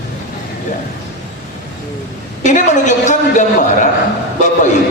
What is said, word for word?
Ya. Ini menunjukkan gambaran Bapak Ibu